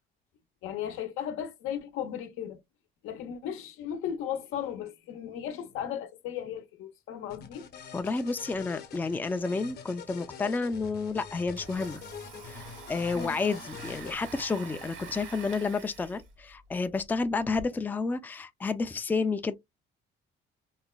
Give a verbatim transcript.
يعني انا شايفاها بس زي كوبري كده، لكن مش ممكن توصله، بس ما هياش السعاده الاساسيه هي الفلوس، فاهمه قصدي؟ والله بصي، انا يعني انا زمان كنت مقتنعه انه لا، هي مش مهمه. آه مم. وعادي يعني، حتى في شغلي انا كنت شايفه ان انا لما بشتغل، آه بشتغل بقى بهدف اللي هو هدف سامي كده.